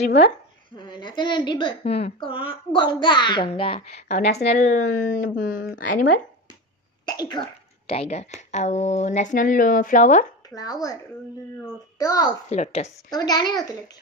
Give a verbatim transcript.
river? National river. Hmm. Ganga. Ganga. Our national um, animal? Tiger. Tiger. Our national uh, flower? Flower. Lotus. Lotus. तो जाने होते लगे.